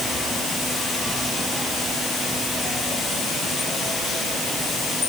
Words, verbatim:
(no speech)